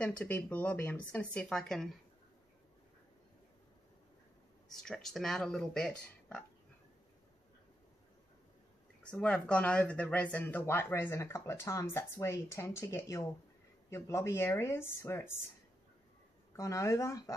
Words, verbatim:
them to be blobby. I'm just going to see if I can stretch them out a little bit. But so where I've gone over the resin, the white resin a couple of times, that's where you tend to get your your blobby areas, where it's gone over. But